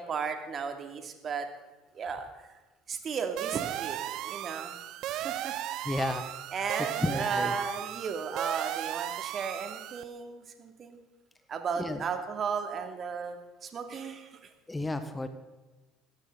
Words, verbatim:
part nowadays, but yeah, still discipline, you know. Yeah. And uh, you, uh, do you want to share anything, something about Yeah. alcohol and uh, smoking? Yeah, for